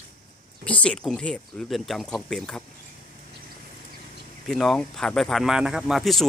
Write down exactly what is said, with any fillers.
พิเศษกรุงเทพหรือเรือนจำคลองเปรมครับพี่น้องผ่านไปผ่านมานะครับมาพิสูจน์